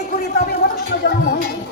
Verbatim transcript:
করি তবে মনুষ্য জন্ম